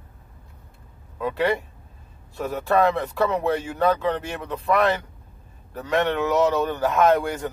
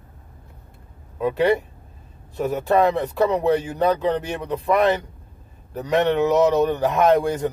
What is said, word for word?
Okay? So the time is coming where you're not going to be able to find the men of the Lord out of the highways and